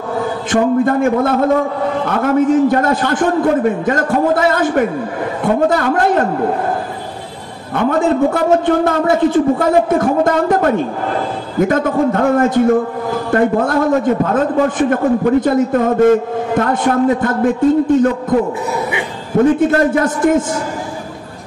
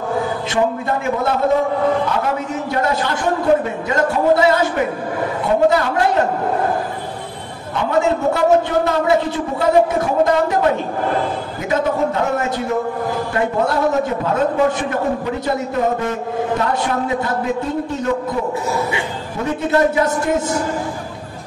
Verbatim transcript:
সংবিধানে বলা হলো আগামী দিন যারা শাসন করবেন, যারা ক্ষমতায় আসবেন, ক্ষমতায় আমরাই আনবো। আমাদের বোকাবোর জন্য আমরা কিছু বোকা লোককে ক্ষমতা আনতে পারি, এটা তখন ধারণায় ছিল। তাই বলা হলো যে ভারতবর্ষ যখন পরিচালিত হবে তার সামনে থাকবে তিনটি লক্ষ্য: পলিটিক্যাল জাস্টিস,